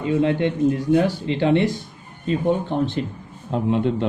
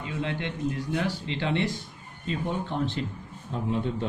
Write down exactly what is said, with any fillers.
United indigenous রিটার্নিস people council আপনাদের